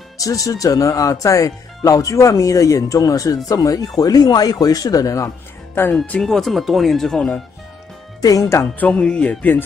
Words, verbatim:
支持者呢啊，在老剧幻迷的眼中呢是这么一回另外一回事的人啊。但经过这么多年之后呢，电影党终于也变